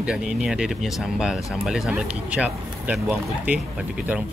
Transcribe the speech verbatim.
Dan ini ada dia punya sambal. Sambal dia sambal kicap dan bawang putih. Lepas tu kita orang